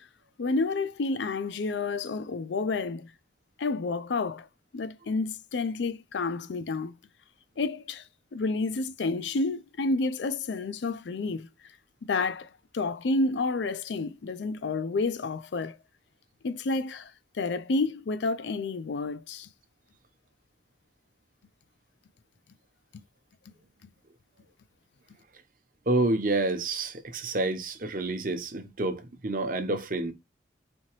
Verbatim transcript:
Whenever I feel anxious or overwhelmed, I work out that instantly calms me down. It releases tension and gives a sense of relief that talking or resting doesn't always offer. It's like therapy without any words. Oh yes, exercise releases dope, you know, endorphin,